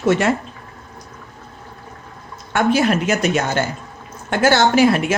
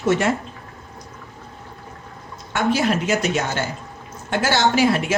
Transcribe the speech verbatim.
हो जाए। अब ये हंडिया तैयार है। अगर आपने हंडिया